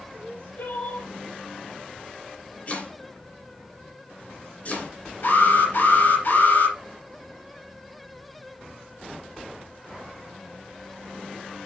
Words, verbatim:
(no speech)